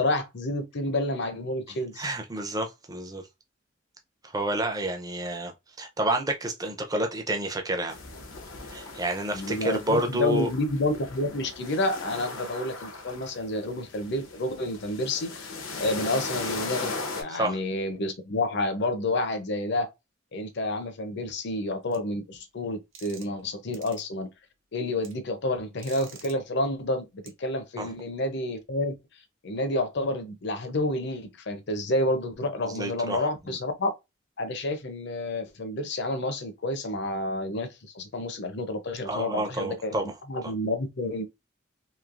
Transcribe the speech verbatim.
راح تزيد الطين بله مع جمهور تشيلسي. بالظبط بالظبط هو لا يعني. طب عندك است- انتقالات ايه تاني فاكرها؟ يعني انا افتكر برضو الدوري برضه حاجات مش كبيره. انا اقدر اقول لك انتقال مثلا زي روبن فان بير روبن فان بيرسي آه، من ارسنال لليونايتد. صح يعني بصراحه برضه واحد زي ده، انت يا عم فان بيرسي يعتبر من اسطوره من اساطير ارسنال. ايه اللي يوديك؟ يعتبر انت هنا بتتكلم في لندن، بتتكلم في ان النادي فاهم، النادي يعتبر العدو ليك، فانت ازاي برضه تروح؟ رغم ازاي انه لما تروح؟ راح بصراحه انا شايف ان فان بيرسي عمل مواسم كويسه مع يونايتد، خاصه موسم ألفين وتلتاشر اه اه ألفين وأربعتاشر ده طبعا كان من طبعا اعظم طبعا المواسم